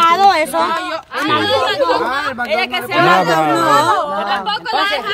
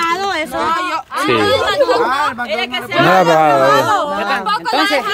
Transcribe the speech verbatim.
Eso. Sí. No, no, no, no, no, no, no, no, no, no, no, no,